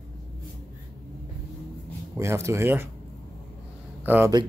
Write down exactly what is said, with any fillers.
we have to here uh, big